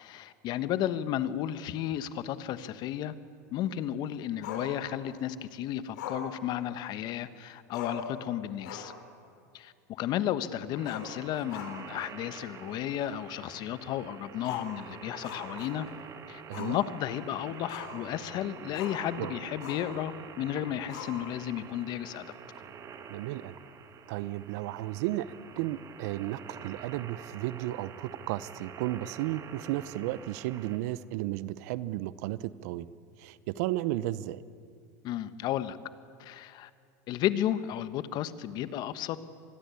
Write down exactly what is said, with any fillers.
يعني بدل ما نقول في إسقاطات فلسفية، ممكن نقول إن الرواية خلّت ناس كتير يفكّروا في معنى الحياة أو علاقتهم بالناس، وكمان لو استخدمنا أمثلة من أحداث الرواية أو شخصياتها وقرّبناها من اللي بيحصل حوالينا، اهم. النقد هيبقى أوضح وأسهل لأي حد بيحب يقرا من غير ما يحس إنه لازم يكون دارس أدب. جميل أوي. طيب لو عاوزين نقدّم آآ النقد الأدبي في فيديو أو podcast يكون بسيط وفي نفس الوقت يشد الناس اللي مش بتحب المقالات الطويلة، يا ترى نعمل ده إزاي؟ إمم، هاقول لك، الفيديو أو البودكاست بيبقى أبسط